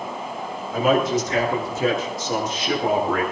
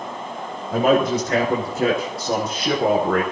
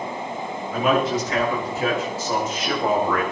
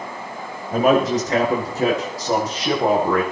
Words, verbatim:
I might just happen to catch some ship operator